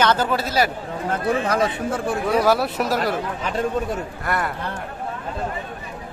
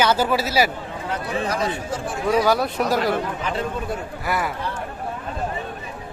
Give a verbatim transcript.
আদর করে দিলেন? গরু ভালো, সুন্দর গরু, গরু ভালো সুন্দর গরু, হাটের উপর গরু। হ্যাঁ